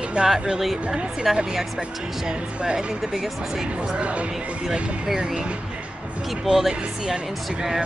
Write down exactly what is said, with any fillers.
Not really, I don't say not having expectations, but I think the biggest mistake most people make will be like comparing people that you see on Instagram